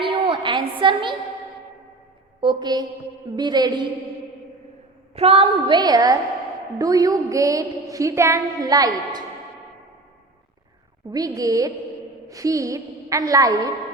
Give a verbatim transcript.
Can you answer me? Okay, be ready. From where do you get heat and light? We get heat and light